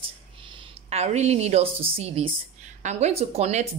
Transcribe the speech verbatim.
I really need us to see this. I'm going to connect